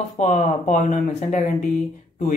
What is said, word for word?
of polynomials అంటే ఏంటి two